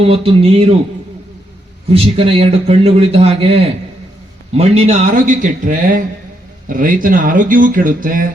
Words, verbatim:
ಮತ್ತು ನೀರು, ಕೃಷಿಕನ ಎರಡು ಕಣ್ಣುಗಳಿದ್ದ ಹಾಗೆ ಮಣ್ಣಿನ ಆರೋಗ್ಯ ಕೆಟ್ಟರೆ ರೈತನ ಆರೋಗ್ಯವೂ ಕೆಡುತ್ತೆ.